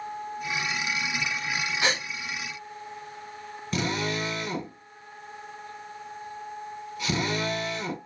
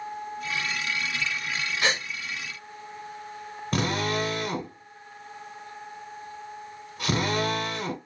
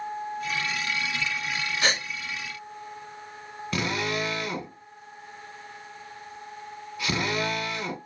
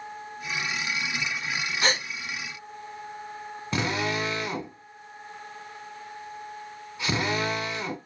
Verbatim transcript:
(no speech)